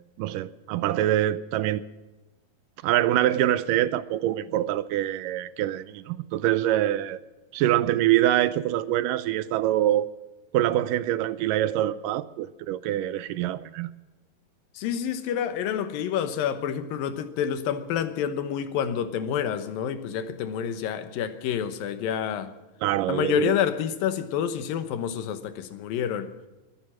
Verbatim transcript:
no sé, aparte de también, a ver, una vez yo no esté, tampoco me importa lo que quede de mí, ¿no? Entonces, eh, si durante mi vida he hecho cosas buenas y he estado con la conciencia tranquila y he estado en paz, pues creo que elegiría la primera. Sí, sí, es que era, era lo que iba, o sea, por ejemplo, no te, te lo están planteando muy cuando te mueras, ¿no? Y pues ya que te mueres, ya, ya qué, o sea, ya... La Claro, mayoría de artistas y todos se hicieron famosos hasta que se murieron.